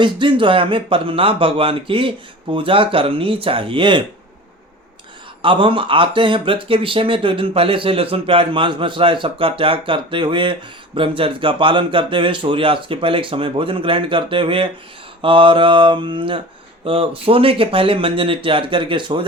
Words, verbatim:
इस दिन जो है हमें पद्मनाभ भगवान की पूजा करनी चाहिए। अब हम आते हैं व्रत के विषय में। तो एक दिन पहले से लहसुन प्याज मांस मछली सबका त्याग करते हुए, ब्रह्मचर्य का पालन करते हुए, सूर्यास्त के पहले एक समय भोजन ग्रहण करते हुए और सोने के पहले मंजन इत्यादि करके सो